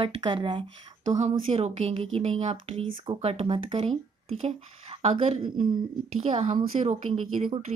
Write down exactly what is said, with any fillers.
Cut कर रहा है तो हम उसे रोकेंगे कि नहीं आप ट्रीज़ को कट मत करें, ठीक है। अगर ठीक है हम उसे रोकेंगे कि देखो ट्री